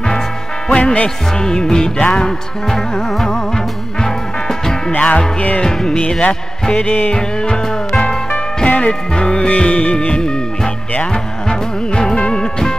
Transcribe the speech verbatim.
when they see me downtown. Now give me that pity look, and it's bringing me down.